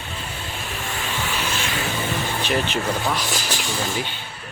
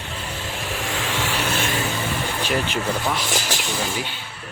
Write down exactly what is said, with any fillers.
చేసి చూపెడతా చూడండి.